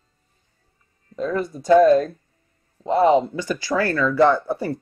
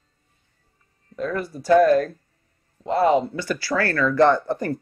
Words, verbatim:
There's the tag. Wow, Mister Trainer got, I think,